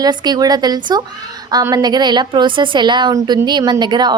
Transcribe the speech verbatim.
సెల్లర్స్కి కూడా తెలుసు మన దగ్గర ఎలా ప్రాసెస్ ఎలా ఉంటుంది, మన దగ్గర